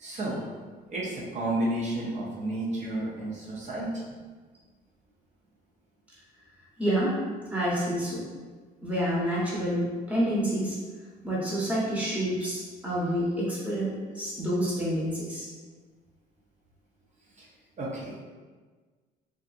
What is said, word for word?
So, it's a combination of nature and society. Yeah, I'd say so. We have natural tendencies, but society shapes how we experience those tendencies. Okay,